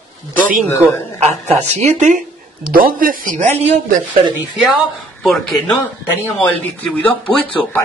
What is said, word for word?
cinco hasta siete, dos decibelios desperdiciados porque no teníamos el distribuidor puesto.